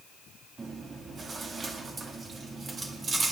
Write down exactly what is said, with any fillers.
(no speech)